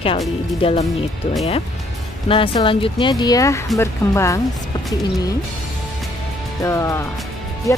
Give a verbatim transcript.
sekali di dalamnya itu ya. Nah selanjutnya dia berkembang seperti ini. Tuh, dia